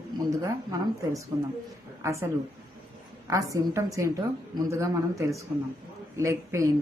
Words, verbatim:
ముందుగా మనం తెలుసుకుందాం. అసలు ఆ సిమ్టమ్స్ ఏంటో ముందుగా మనం తెలుసుకుందాం. Leg pain,